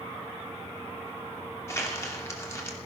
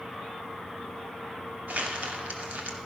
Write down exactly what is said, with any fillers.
(no speech)